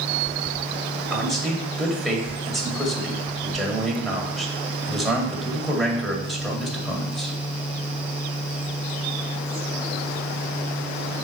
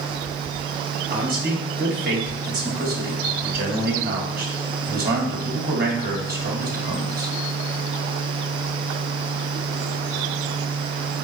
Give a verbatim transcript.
Honesty, good faith, and simplicity were generally acknowledged. He was armed with the political rancor of the strongest opponents.